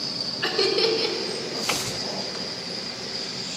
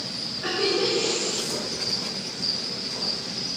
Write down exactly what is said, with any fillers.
(no speech)